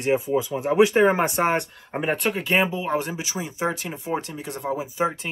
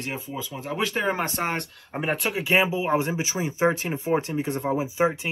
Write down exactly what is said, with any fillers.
Air Force Ones. I wish they were in my size. I mean, I took a gamble. I was in between thirteen and fourteen because if I went thirteen,